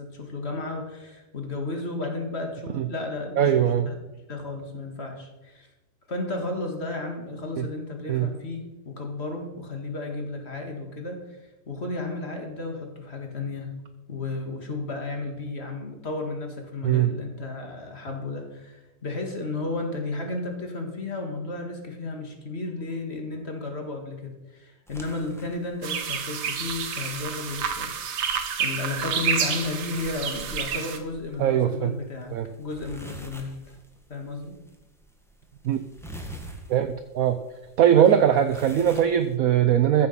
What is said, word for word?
تشوف له جامعة وتجوزه وبعدين بقى تشوف مم. لا لا مش مش ايوه. ده مش ده خالص ما ينفعش. فانت خلص ده يا عم، خلص اللي انت بتفهم مم. فيه وكبره وخليه بقى يجيب لك عائد وكده، وخد يا عم العائد ده وحطه في حاجة تانية و- وشوف بقى اعمل بيه يا عم، طور من نفسك في المجال اللي مم. انت حابه ده، بحيث ان هو انت دي حاجة انت بتفهم فيها وموضوع الريسك فيها مش كبير. ليه؟ لان انت مجربه قبل كده. انما التاني ده انت لسه هتخش فيه، فهتجرب ال- العلاقات اللي انت عاملها دي هي يعتبر جزء من ايوه المستقبل فاهم بتاعك، فاهم. جزء من المستقبل. فاهم قصدي؟ مم. فهمت اه. طيب هقول بس لك على حاجه، خلينا طيب، آه، لان انا